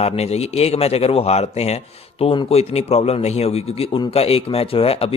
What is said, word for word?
हारने चाहिए। एक मैच अगर वो हारते हैं तो उनको इतनी प्रॉब्लम नहीं होगी, क्योंकि उनका एक मैच जो है अभी